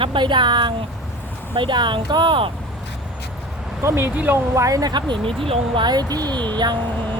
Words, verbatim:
ครับใบด่างใบด่างก็ก็มีที่ลงไว้นะครับนี่มีที่ลงไว้ที่ยัง